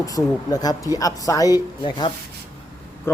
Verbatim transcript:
สูบนะครับที่อัพไซด์นะครับ